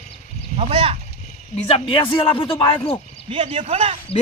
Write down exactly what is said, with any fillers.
હા ભાઈ બીજા બે સેલ આપી તો બાઇક નું બે દેખો ને